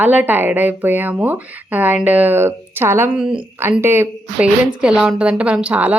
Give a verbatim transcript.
చాలా టైర్డ్ అయిపోయాము. అండ్ చాలా అంటే పేరెంట్స్కి ఎలా ఉంటుందంటే మనం చాలా